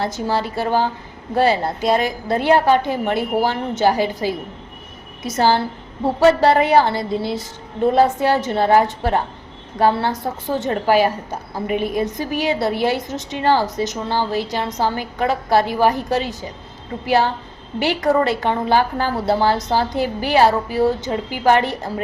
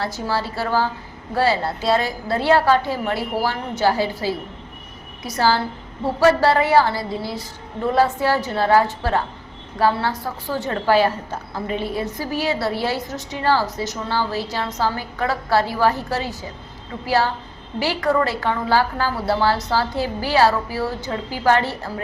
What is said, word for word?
માછીમારી કરવા ગયેલા ત્યારે દરિયાકાંઠે મળી હોવાનું જાહેર થયું. કિસાન ભૂપત બારૈયા અને દિનેશ ડોલાસિયા જૂના રાજપરા ગામના શખ્સો ઝડપાયા હતા. અમરેલી એલસીબીએ દરિયાઈ સૃષ્ટિના અવશેષોના વેચાણ સામે કડક કાર્યવાહી કરી છે. રૂપિયા બે કરોડ એકાણું લાખના મુદ્દામાલ સાથે બે આરોપીઓ ઝડપી પાડી